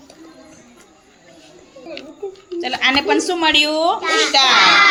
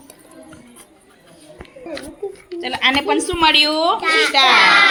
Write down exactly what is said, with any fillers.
ચલો આને પણ શું મળ્યું? ઉલટા.